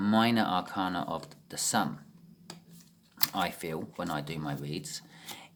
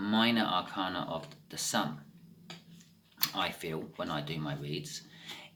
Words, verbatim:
minor arcana of the sun, I feel, when I do my reads,